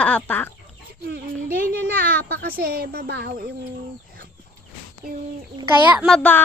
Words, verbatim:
Aapak? Hindi niya naapak kasi mabaho yung, yung, yung... Kaya mabaho.